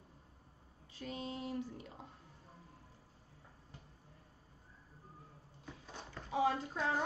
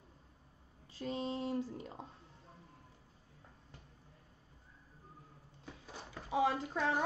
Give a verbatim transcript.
James Neal. On to Crown